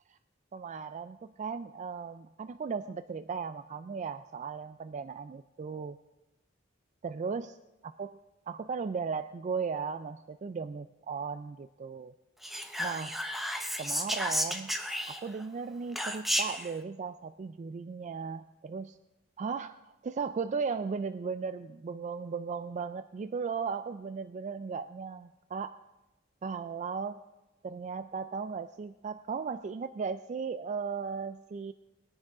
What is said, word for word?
Kemarin tuh kan, mmm, kan aku udah sempet cerita ya sama kamu ya, soal yang pendanaan itu. Terus aku aku kan udah let go ya, maksudnya tuh udah move on gitu. You know Nah, your life is just kemarin a aku dream, denger nih don't cerita you? dari salah satu jurinya. Terus, hah? Terus aku tuh yang bener-bener bengong-bengong banget gitu loh. Aku bener-bener nggak nyangka kalau ternyata tahu nggak sih, Kak, kamu masih inget nggak sih, eee, si